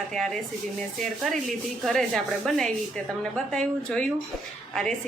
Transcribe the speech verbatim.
આ રેસીપી મેં શેર કરી લીધી, ઘરે જ આપણે બનાવી તે તમને બતાવ્યું જોયું. આ રેસીપી